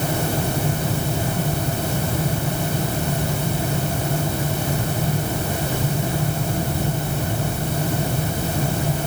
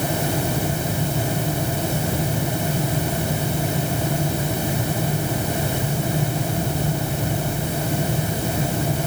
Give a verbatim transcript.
(no speech)